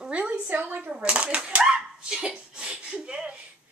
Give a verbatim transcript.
really sound like a rapist? Shit.